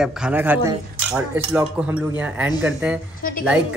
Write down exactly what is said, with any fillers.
अब खाना खाते हैं और इस व्लॉग को हम लोग यहाँ एंड करते हैं। लाइक